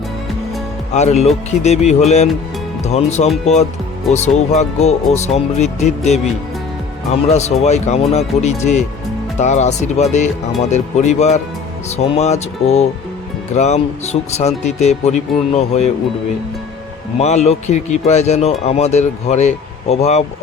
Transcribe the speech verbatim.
আর লক্ষ্মী দেবী হলেন ধন সম্পদ ও সৌভাগ্য ও সমৃদ্ধির দেবী। আমরা সবাই কামনা করি যে তার আশীর্বাদে আমাদের পরিবার, সমাজ ও গ্রাম সুখ শান্তিতে পরিপূর্ণ হয়ে উঠবে। মা লক্ষ্মীর কৃপায় যেন আমাদের ঘরে অভাব